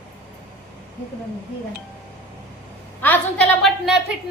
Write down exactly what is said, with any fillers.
अजून त्याला button fit